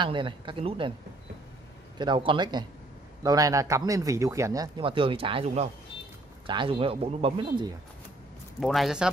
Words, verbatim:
này này, các cái nút này, này. Cái đầu connect này. Đầu này là cắm lên vỉ điều khiển nhé, nhưng mà thường thì chả ai dùng đâu. Chả ai dùng cái bộ nút bấm ấy làm gì cả. Bộ này sẽ